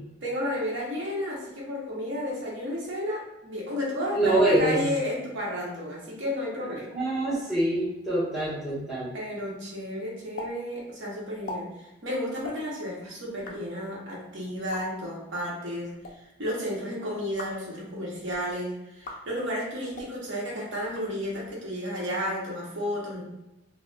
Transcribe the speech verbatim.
Tengo la nevera llena, así que por comida, desayuno y cena, bien. Aunque tú vas a estar en No la eres. calle en tu parrandón, así que no hay problema. Ah, sí, total, total. Pero chévere, chévere, o sea, súper genial. Me gusta porque la ciudad está súper llena, activa en todas partes. Los centros de comida, los centros comerciales, los lugares turísticos, tú sabes que acá están las glorietas que tú llegas allá, te tomas fotos.